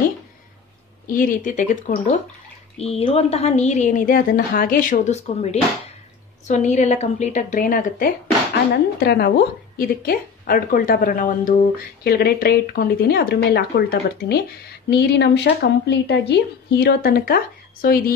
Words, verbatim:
ಈ ರೀತಿ ತೆಗೆದುಕೊಂಡು ಈ ಇರುವಂತಹ ನೀರು ಏನಿದೆ ಅದನ್ನು ಹಾಗೆ ಶೋಧಿಸ್ಕೊಂಡ್ಬಿಡಿ. ಸೊ ನೀರೆಲ್ಲ ಕಂಪ್ಲೀಟಾಗಿ ಡ್ರೈನ್ ಆಗುತ್ತೆ. ಆ ನಂತರ ನಾವು ಇದಕ್ಕೆ ಹರಡ್ಕೊಳ್ತಾ ಬರೋಣ. ಒಂದು ಕೆಳಗಡೆ ಟ್ರೇ ಇಟ್ಕೊಂಡಿದ್ದೀನಿ, ಅದ್ರ ಮೇಲೆ ಹಾಕ್ಕೊಳ್ತಾ ಬರ್ತೀನಿ. ನೀರಿನ ಅಂಶ ಕಂಪ್ಲೀಟಾಗಿ ಹೀರೋ ತನಕ. ಸೊ ಇದು